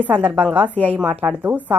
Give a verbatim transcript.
ఈ సందర్భంగా సిఐ మాట్లాడుతూ